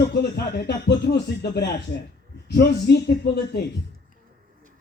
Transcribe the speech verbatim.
колихати, так потрусить добряче. Що звідти полетить?